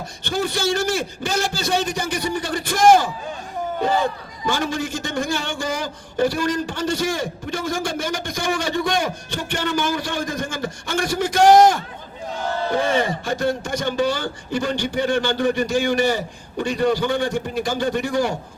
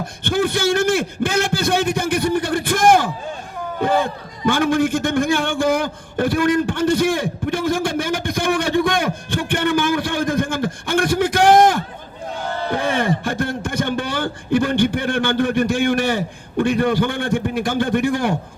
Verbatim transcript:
서울시장 이름이 맨 앞에 서야 되지 않겠습니까? 그렇죠? 예. 많은 분이 있기 때문에 생각하고 오세훈이는 반드시 부정선거 맨 앞에 싸워가지고 속죄하는 마음으로 싸워야 된다고 생각합니다. 안 그렇습니까? 예, 하여튼 다시 한번 이번 집회를 만들어준 대의원에 우리 저 손하나 대표님 감사드리고